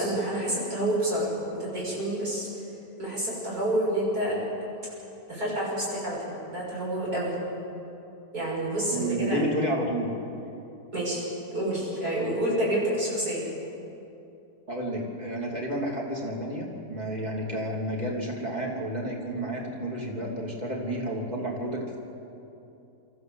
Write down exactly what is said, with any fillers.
انا حاسه بتهور بصراحه، ما تتضايقش مني، بس انا حاسه بتهور ان انت دخلت على فلوسك على فكره، ده تهور قوي. يعني بص انت ليه كده. بتقولي على طول؟ ماشي قول، يعني قول تجربتك الشخصيه. اقول لك انا تقريبا لحد سنه تانية، ما يعني كمجال بشكل عام، او اللي انا يكون معايا تكنولوجي بقدر اشتغل بيها واطلع برودكت